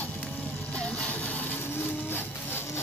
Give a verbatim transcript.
(no speech)